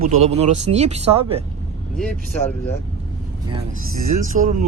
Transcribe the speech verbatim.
Bu dolabın orası niye pis abi? Niye pis harbiden? Yani sizin sorununuz.